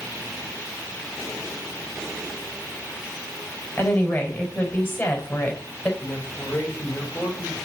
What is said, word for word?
At any rate, it could be said for it that the exploration report